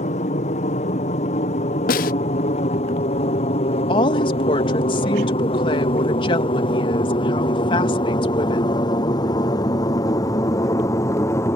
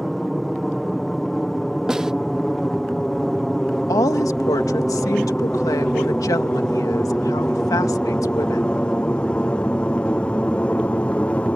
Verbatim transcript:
All his portraits seem to proclaim what a gentleman he is and how he fascinates women.